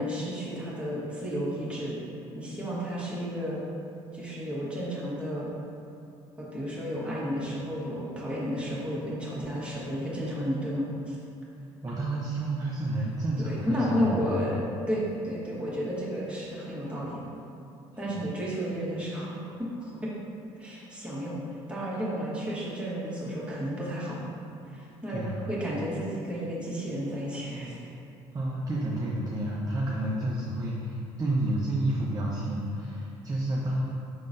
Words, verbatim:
失去他的自由意志，你希望他是一个就是有正常的，呃，比如说有爱你的时候，有讨厌你的时候，有跟你吵架的时候，一个正常人，对吗？我当然希望他是能正常对，的那那我生活呀。对对对，我觉得这个是很有道理的。但是你追求一个人的时候，想用，当然用了确实正如你所说，可能不太好，那对呀，会感觉自己跟一个机器人在一起。嗯，对的，对的，对呀，他可能就只会对你有这一副表情，就是当